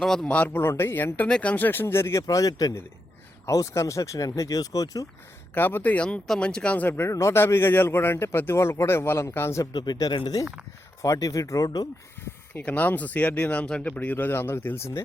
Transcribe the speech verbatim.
తర్వాత మార్పులు ఉంటాయి. వెంటనే కన్స్ట్రక్షన్ జరిగే ప్రాజెక్ట్ అండి ఇది. హౌస్ కన్స్ట్రక్షన్ వెంటనే చేసుకోవచ్చు. కాకపోతే ఎంత మంచి కాన్సెప్ట్ అంటే నూట యాభై గజాలు కూడా అంటే ప్రతి వాళ్ళు కూడా ఇవ్వాలని కాన్సెప్ట్ పెట్టారండి ఇది. Forty feet road. ఇక నామ్స్ సిఆర్డీ నామ్స్ అంటే ఇప్పుడు ఈరోజు అందరికీ తెలిసిందే.